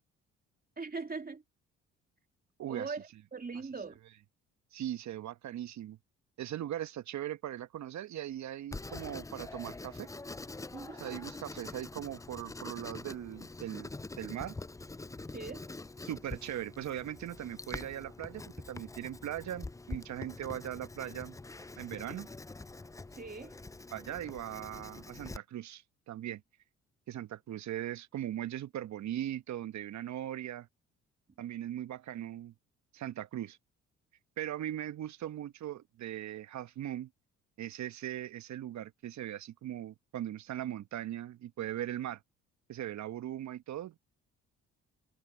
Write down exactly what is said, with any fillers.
Uy, así Oye, se, súper así se lindo. ve. Sí, se ve bacanísimo. Ese lugar está chévere para ir a conocer y ahí hay como para tomar café. O sea, hay unos cafés ahí como por, por los lados del, del, del mar. Sí. Súper chévere. Pues obviamente uno también puede ir ahí a la playa porque también tienen playa. Mucha gente va allá a la playa en verano. Sí. Allá y va a Santa Cruz también. Que Santa Cruz es como un muelle súper bonito, donde hay una noria. También es muy bacano Santa Cruz. Pero a mí me gustó mucho de Half Moon, es ese, ese lugar que se ve así como cuando uno está en la montaña y puede ver el mar, que se ve la bruma y todo.